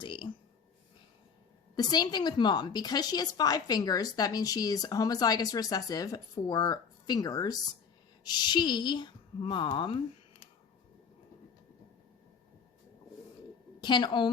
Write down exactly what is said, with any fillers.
The same thing with mom. Because she has five fingers, that means she's homozygous recessive for fingers. She, mom, can only